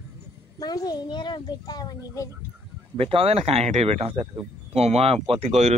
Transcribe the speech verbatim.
मान्छे हिनेर भेटायो भने फेरि भेटाउँदैन कहाँ हेटे भेटाउँछ वहाँ कति गहिरो